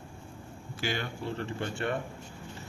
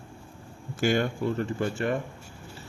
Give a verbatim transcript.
Oke ya, kalau udah dibaca